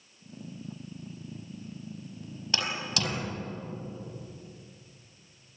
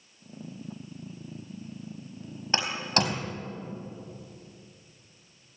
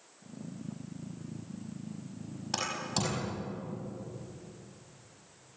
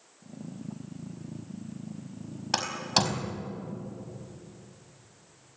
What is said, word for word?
(no speech)